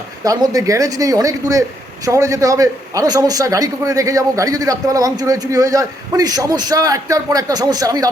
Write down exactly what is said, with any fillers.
তার মধ্যে গ্যারেজ নেই, অনেক দূরে শহরে যেতে হবে, আরও সমস্যা, গাড়ি করে রেখে যাবো, গাড়ি যদি রাত্রেবেলা ভাঙচুর হয়ে চুরি হয়ে যায়, মানে সমস্যা একটার পর একটা সমস্যা। আমি